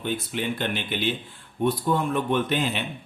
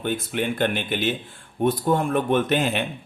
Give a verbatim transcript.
को एक्सप्लेन करने के लिए, उसको हम लोग बोलते हैं